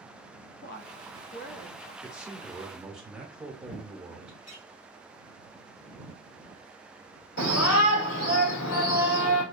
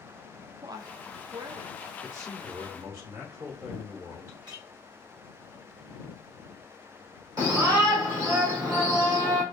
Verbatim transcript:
Why? Where? It's singular, the most natural hole in the world.